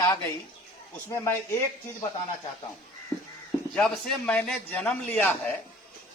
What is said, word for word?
आ गई, उसमें मैं एक चीज बताना चाहता हूँ। जब से मैंने जन्म लिया है